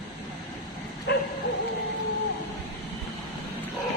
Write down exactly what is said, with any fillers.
(no speech)